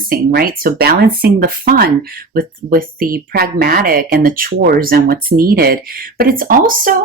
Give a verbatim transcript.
right? So balancing the fun with, with the pragmatic and the chores and what's needed. But it's also